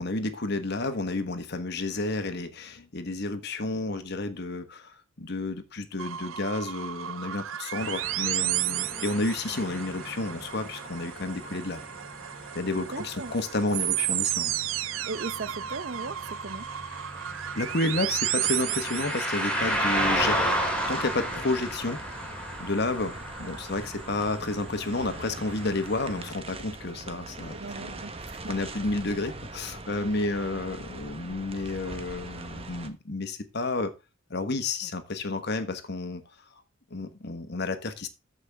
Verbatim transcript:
On a eu des coulées de lave, on a eu bon les fameux geysers et les et des éruptions, je dirais de de de plus de de gaz, heu, on a eu un peu de cendres, mais heu et on a eu si, si, on a eu une éruption en soi puisqu'on a eu quand même des coulées de lave. Il y a des volcans qui sont D'accord. constamment en éruption en Islande. Et et ça fait peur à voir? C'est comment? La coulée de lave, c'est pas très impressionnant parce qu'il y avait pas de jet. Tant qu'il y a pas de projection de lave, bon, c'est vrai que c'est pas très impressionnant. On a presque envie d'aller voir, mais on se rend pas compte que ça ça on est à plus de mille degrés. Heu, mais heu, mais heu, mais c'est pas, heu alors oui, si c'est impressionnant quand même parce qu'on on on on a la Terre qui se